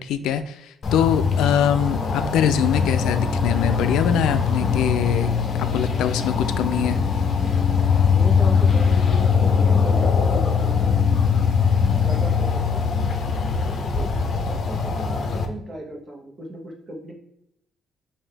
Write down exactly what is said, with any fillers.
ठीक है। तो अम, आपका रिज्यूमे कैसा है दिखने में? बढ़िया बनाया आपने कि आपको लगता है उसमें कुछ कमी है? ये तो आपको पता ही है, ऐसा तो ट्राई करता हूँ कुछ ना कुछ कंपनी